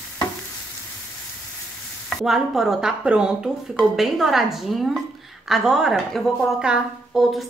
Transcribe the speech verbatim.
O alho poró tá pronto, ficou bem douradinho. Agora eu vou colocar outros